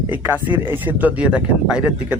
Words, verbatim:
এই কাঁচির এই ছিদ্র দিয়ে দেখেন বাইরের দিকে